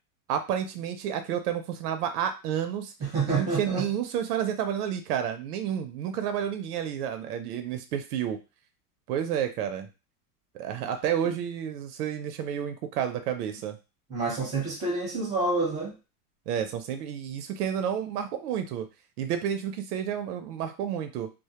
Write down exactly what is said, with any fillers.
Aparentemente, aquele hotel não funcionava há anos e não tinha nenhum senhor Smiley trabalhando ali, cara. Nenhum. Nunca trabalhou ninguém ali ah, de- nesse perfil. Pois é, cara. Até hoje você me deixa meio encucado da cabeça. Mas são sempre experiências novas, né? É, são sempre. E isso que ainda não marcou muito. Independente do que seja, marcou muito.